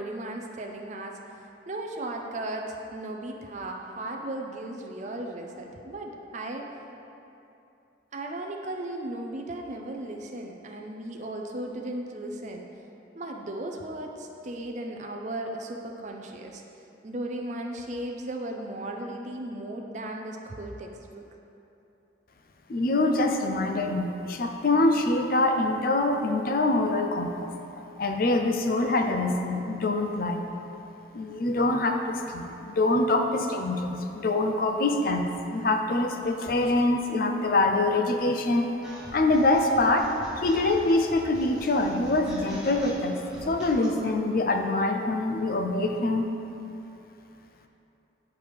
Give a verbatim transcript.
Everyone's telling us no shortcuts, Nobita, hard work gives real result. But I ironically Nobita never listened and we also didn't listen. But those words stayed in our superconscious. Doraemon shapes our morality more than the school textbook. You just reminded me. Shaktiman shaped our inter intermoral compass. Every episode had a lesson. Don't lie. You don't have to steal. Don't talk to strangers. Don't copy styles. You have to respect parents. You have to value your education. And the best part, he didn't teach like a teacher. He was gentle with us. So we listened, we admired him, we obeyed him.